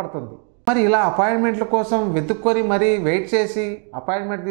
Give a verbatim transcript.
పడుతుంది. మరి ఇలా అపాయింట్మెంట్ల కోసం వెతుక్కొని మరి వెయిట్ చేసి అపాయింట్మెంట్